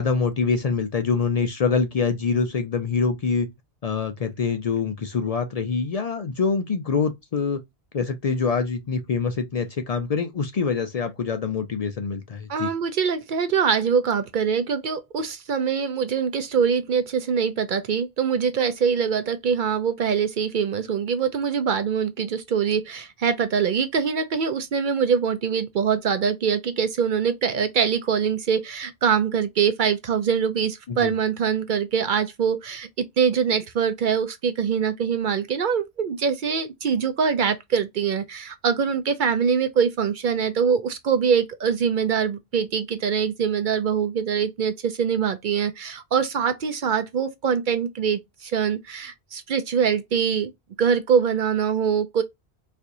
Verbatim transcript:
ज़्यादा मोटिवेशन मिलता है, जो उन्होंने स्ट्रगल किया ज़ीरो से एकदम हीरो की अ, कहते हैं जो उनकी शुरुआत रही या जो उनकी ग्रोथ कह सकते हैं जो आज इतनी फ़ेमस है, इतने अच्छे काम करें, उसकी वजह से आपको ज़्यादा मोटिवेशन मिलता है? अ, जी। मुझे लगता है जो आज वो काम कर रहे हैं, क्योंकि उस समय मुझे उनकी स्टोरी इतनी अच्छे से नहीं पता थी, तो मुझे तो ऐसे ही लगा था कि हाँ, वो पहले से ही फ़ेमस होंगे। वो तो मुझे बाद में उनकी जो स्टोरी है पता लगी। कहीं न कहीं उसने भी मुझे मोटिवेट बहुत ज़्यादा किया कि कैसे उन्होंने टे टेलीकॉलिंग से काम करके फ़ाइव थाउज़ेंड रुपीज़ पर जी। मंथ अर्न करके आज वो इतने जो नेटवर्थ है उसके कहीं न कहीं मालकिन, और जैसे चीज़ों को अडैप्ट करती हैं। अगर उनके फैमिली में कोई फंक्शन है तो वो उसको भी एक अ, ज़िम्मेदार बेटी की तरह, एक ज़िम्मेदार बहू की तरह इतने अच्छे से निभाती हैं। और साथ ही साथ वो कंटेंट क्रिएशन, स्पिरिचुअलिटी, घर को बनाना हो, कोई